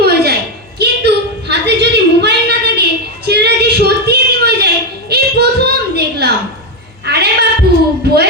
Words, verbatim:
হয়ে যায়, কিন্তু হাতে যদি মোবাইল না থাকে ছেলেরা যে সত্যি এতিম হয়ে যায় এই প্রথম দেখলাম। আরে বাপু বই